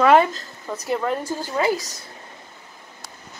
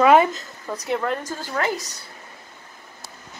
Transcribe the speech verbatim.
Let's get right into this race.